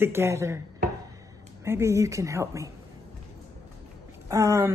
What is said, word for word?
together. Maybe you can help me. Um,